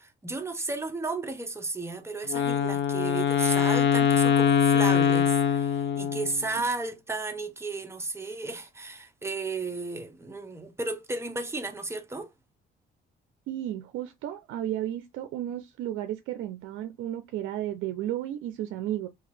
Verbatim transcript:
Yo no sé los nombres, eso sí, ¿ah? Pero esas en las que ellos saltan, que son como inflables, y que Ah, saltan y que no sé, eh, mm, pero te lo imaginas, ¿no es cierto? sí, justo había visto unos lugares que rentaban uno que era de, de Bluey y sus amigos.